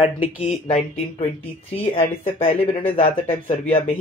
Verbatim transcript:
एडनिकी nineteen twenty three and इससे पहले भी इन्होंने ज़्यादातर टाइम सर्बिया में ही